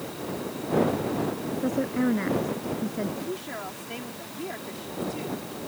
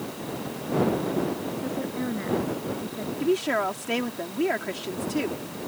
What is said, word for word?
Professor Elnath, he said. To be sure, I'll stay with them. We are Christians too.